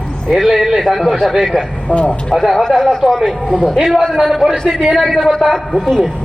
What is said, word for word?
ಇರ್ಲಿ ಇರ್ಲಿ ಸಂತೋಷ ಬೇಕ ಅದ ಅದಲ್ಲ ಸ್ವಾಮಿ. ಇಲ್ವಾದ ನನ್ನ ಪರಿಸ್ಥಿತಿ ಏನಾಗಿದೆ ಗೊತ್ತಾ?